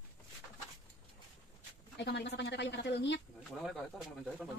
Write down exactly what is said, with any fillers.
Eh kamari masa ternyata kayu kata leungit. Ulah we ka eta mun pencari pan